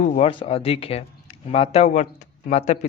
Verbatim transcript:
वर्ष अधिक है। माता वर्त माता पिता